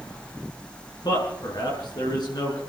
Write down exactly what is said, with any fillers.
But perhaps there is no